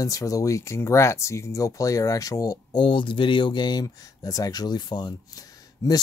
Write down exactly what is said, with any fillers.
for the week. Congrats. You can go play your actual old video game. That's actually fun.